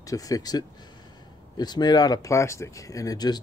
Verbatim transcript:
to fix it. It's made out of plastic, and it just